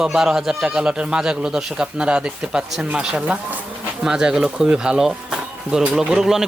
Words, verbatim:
বারো হাজার টাকা লটের মাজাগুলো দর্শক আপনারা দেখতে পাচ্ছেন। মাশাআল্লাহ মাজাগুলো খুবই ভালো গরুগুলো গরুগুলো অনেক